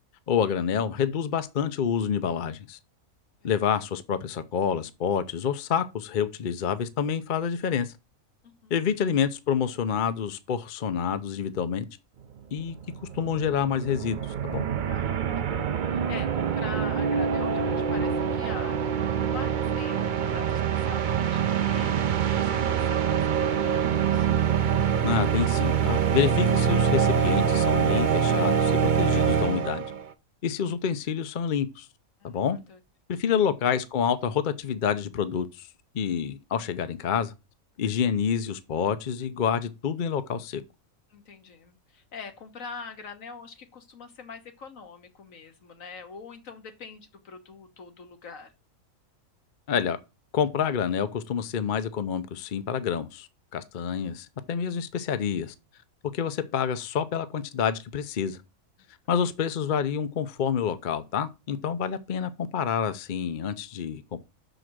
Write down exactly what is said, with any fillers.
ou a granel reduz bastante o uso de embalagens. Levar suas próprias sacolas, potes ou sacos reutilizáveis também faz a diferença. Uhum. Evite alimentos promocionados, porcionados individualmente e que costumam gerar mais resíduos, tá bom? É, comprar a granel realmente parece viável, mas lembro que pratos passados antigamente costumam ser mais econômicos. Ah, tem sim, tá? Verifique se os recipientes são bem fechados e protegidos da umidade. E se os utensílios são limpos, tá É bom? importante. Prefira locais com alta rotatividade de produtos. E, ao chegar em casa, higienize os potes e guarde tudo em local seco. Entendi. É, comprar a granel acho que costuma ser mais econômico mesmo, né? Ou então depende do produto ou do lugar. Olha, comprar a granel costuma ser mais econômico sim para grãos, castanhas, até mesmo especiarias, porque você paga só pela quantidade que precisa. Mas os preços variam conforme o local, tá? Então vale a pena comparar assim antes de comprar.